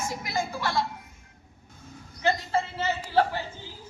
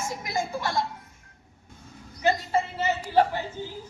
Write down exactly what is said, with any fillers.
शिकविलंय तुम्हाला. कधीतरी न्याय दिला पाहिजे.